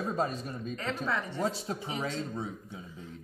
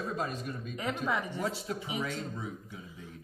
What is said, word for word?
Everybody's going to be. Everybody just, What's the parade route going to be?